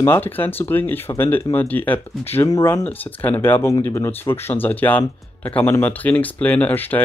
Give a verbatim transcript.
Thematik reinzubringen. Ich verwende immer die App Gym Run, ist jetzt keine Werbung, die benutze ich wirklich schon seit Jahren. Da kann man immer Trainingspläne erstellen.